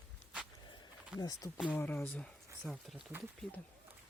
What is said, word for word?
Наступного разу завтра туди підемо.